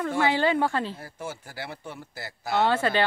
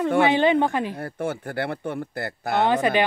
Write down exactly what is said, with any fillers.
ใหม่เล่นบ่คะนี่ต้นแสดงว่าต้นมันแตกตาอ๋อแสดง